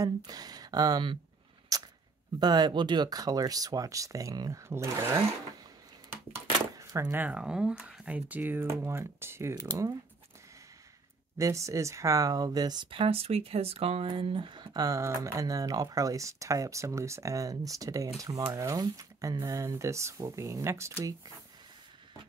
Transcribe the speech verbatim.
Um, but we'll do a color swatch thing later. For now, I do want to, this is how this past week has gone, um, and then I'll probably tie up some loose ends today and tomorrow, and then this will be next week.